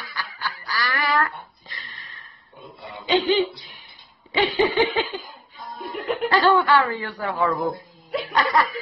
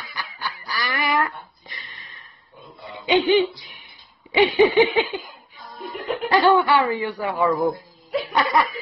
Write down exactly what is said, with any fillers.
Oh, Harry, you're so horrible.